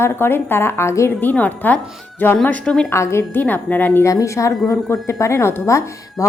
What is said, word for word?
করেন তারা আগের দিন অর্থাৎ জন্মাষ্টমীর আগের দিন আপনারা নিরামিষ আহার গ্রহণ করতে পারেন অথবা